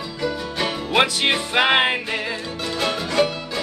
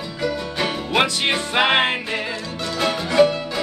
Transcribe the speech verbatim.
once you find it.